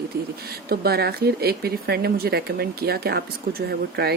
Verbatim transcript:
थी। तो बहराखिर एक मेरी फ्रेंड ने मुझे रेकमेंड किया कि आप इसको जो है वो ट्राई